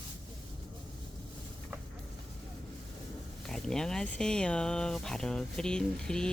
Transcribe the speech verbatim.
안녕하세요. 바로 그린 그린